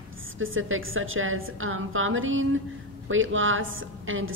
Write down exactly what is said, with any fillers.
specifics such as um, vomiting, weight loss, and